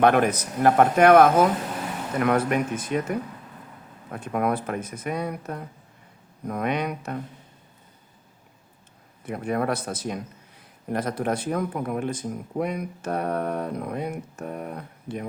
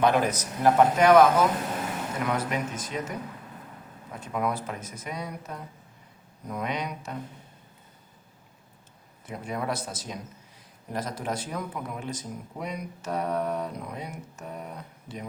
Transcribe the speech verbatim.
valores. En la parte de abajo tenemos veintisiete. Aquí pongamos para ahí sesenta, noventa. Digamos, llegar hasta cien. En la saturación pongámosle cincuenta, noventa.